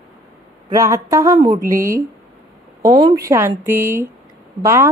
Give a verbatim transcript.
प्रातः मुरली। ओम शांति। बा